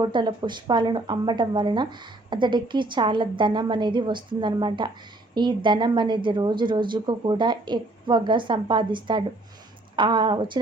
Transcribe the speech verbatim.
తోటల పుష్పాలను అమ్మటం వలన అతడికి చాలా ధనం అనేది వస్తుందన్నమాట. ఈ ధనం అనేది రోజు రోజుకు కూడా ఎక్కువగా సంపాదిస్తాడు. ఆ వచ్చిన